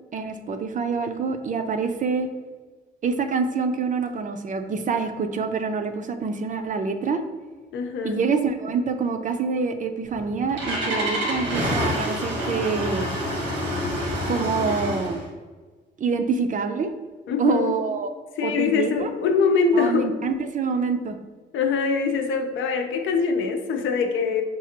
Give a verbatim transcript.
en Spotify o algo y aparece esa canción que uno no conoce o quizás escuchó pero no le puso atención a la letra. Uh-huh. Y llega ese momento como casi de epifanía en que la letra empieza a hacerte como identificable. Uh-huh. o, sí, o dices un momento. Oh, me encanta ese momento. Ajá, y dices, a ver, ¿qué canción es? O sea, de que